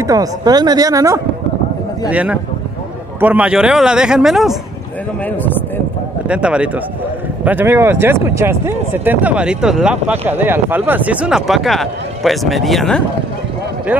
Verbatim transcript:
Pero es mediana, ¿no? Es mediana. mediana. ¿Por mayoreo la dejan menos? Es lo menos, setenta. setenta varitos. Rancho amigos, ¿ya escuchaste? setenta varitos la paca de alfalfa. Sí es una paca, pues, mediana. Pero